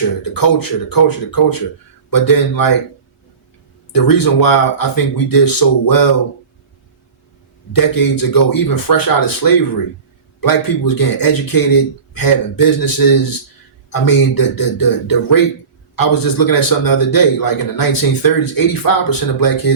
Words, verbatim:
the culture, the culture, the culture. But then, like, the reason why I think we did so well decades ago, even fresh out of slavery, black people was getting educated, having businesses. I mean, the the the, the rate, I was just looking at something the other day, like in the nineteen thirties, eighty-five percent of black kids